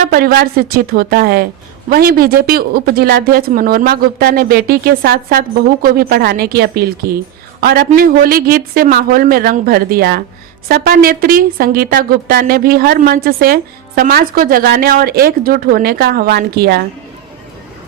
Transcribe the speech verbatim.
परिवार शिक्षित होता है। वहीं बीजेपी उप जिलाध्यक्ष मनोरमा गुप्ता ने बेटी के साथ साथ बहू को भी पढ़ाने की अपील की और अपने होली गीत से माहौल में रंग भर दिया। सपा नेत्री संगीता गुप्ता ने भी हर मंच से समाज को जगाने और एकजुट होने का आह्वान किया।